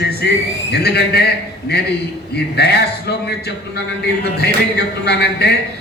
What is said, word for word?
ఎందుకంటే నేను ఈ డయాస్ లో మీరు చెప్తున్నానంటే ఇంత ధైర్యం చెప్తున్నానంటే